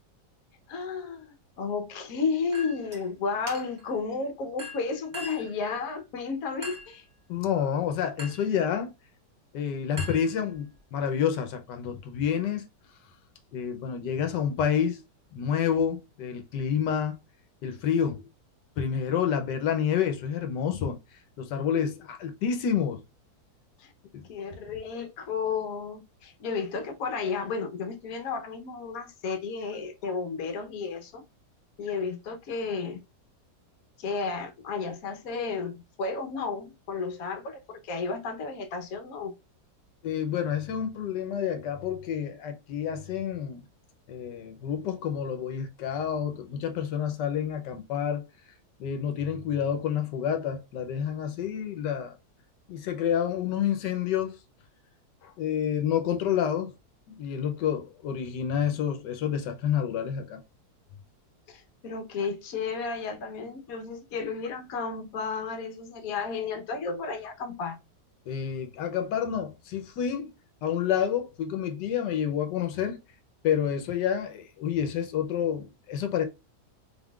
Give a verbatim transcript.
Okey, guau, ¿y cómo cómo fue eso por allá? Cuéntame. No, o sea, eso ya, eh, la experiencia mm, maravillosa, o sea, cuando tú vienes, eh, bueno, llegas a un país nuevo, el clima, el frío. Primero, la ver la nieve, eso es hermoso, los árboles altísimos. Qué rico. Yo he visto que por allá, bueno, yo me estoy viendo ahora mismo una serie de bomberos y eso, y he visto que, que allá se hace fuegos, ¿no? Con los árboles, porque hay bastante vegetación, ¿no? Eh, bueno, ese es un problema de acá porque aquí hacen eh, grupos como los Boy Scouts, muchas personas salen a acampar, eh, no tienen cuidado con las fogatas, las dejan así la, y se crean unos incendios eh, no controlados y es lo que o- origina esos, esos desastres naturales acá. Pero qué chévere, allá también. Yo sí quiero ir a acampar, eso sería genial. ¿Tú has ido por allá a acampar? Eh, acampar no, sí fui a un lago, fui con mi tía, me llevó a conocer, pero eso ya, eh, uy, eso es otro, eso parece